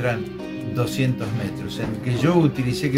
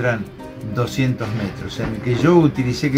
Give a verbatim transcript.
eran doscientos metros. En el que yo utilicé, que